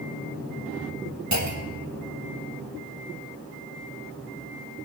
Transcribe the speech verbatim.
(no speech)